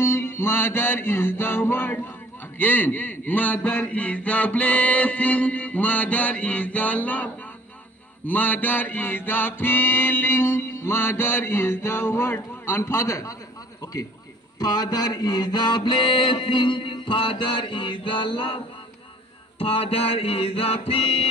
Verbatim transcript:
Mother is the word. Again, mother is the blessing. Mother is the love. Mother is the feeling. Mother is the word. And father. Okay. Father is the blessing. Father is the love. Father is the feeling.